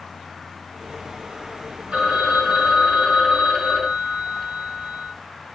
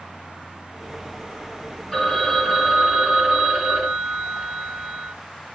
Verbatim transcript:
(no speech)